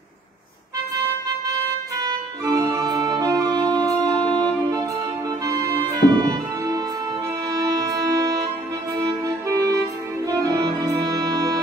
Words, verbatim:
(no speech)